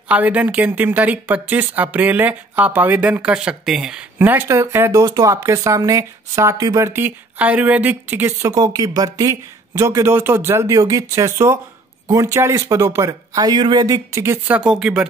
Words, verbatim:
आवेदन की अंतिम तारीख पच्चीस अप्रैल है, आप आवेदन कर सकते हैं। नेक्स्ट है दोस्तों आपके सामने सातवीं भर्ती आयुर्वेदिक चिकित्सकों की भर्ती, जो कि दोस्तों जल्दी होगी। छह सौ उनचालीस पदों पर आयुर्वेदिक चिकित्सकों की भर्ती